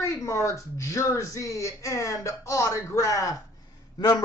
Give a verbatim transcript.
Trademarks, jersey, and autograph number